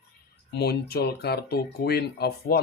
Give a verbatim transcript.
Muncul kartu Queen of Wands.